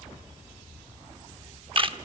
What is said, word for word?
(no speech)